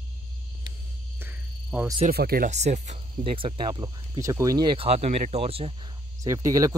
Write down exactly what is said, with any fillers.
और सिर्फ अकेला, सिर्फ देख सकते हैं आप लोग, पीछे कोई नहीं है, एक हाथ में मेरे टॉर्च है सेफ्टी के लिए।